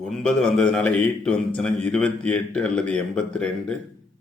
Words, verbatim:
ஒன்பது வந்ததுனால எயிட் வந்துச்சுன்னா இருபத்தி எட்டு அல்லது எண்பத்தி ரெண்டு